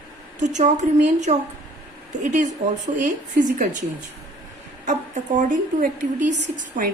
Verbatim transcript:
तो chalk remain chalk, तो it is also a physical change. अब according to activity six point